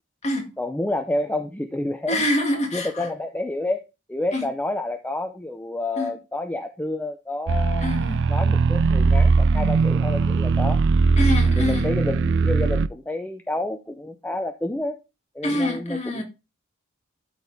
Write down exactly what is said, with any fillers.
Còn muốn làm theo hay không thì tùy bé, nhưng thực ra là bé bé hiểu hết, hiểu hết À. và nói lại là có ví dụ, ờ, có dạ thưa, có nói một số từ ngắn khoảng hai ba chữ, hai ba chữ là có. À, Thì mình thấy à. gia đình như gia đình cũng thấy cháu cũng khá là cứng á, cho À, nên nó nó cũng à.